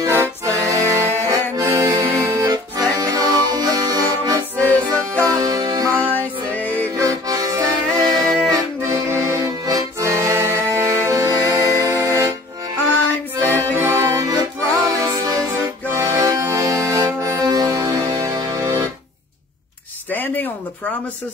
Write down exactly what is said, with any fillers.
Standing, standing on the promises of God, my Savior. Standing, standing, I'm standing on the promises of God. Standing on the promises